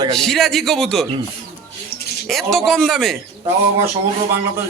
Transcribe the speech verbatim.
সিরাজি কবুতর এত কম দামে, তাও আবার সমগ্র বাংলাদেশ